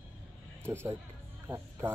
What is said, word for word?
Just like God.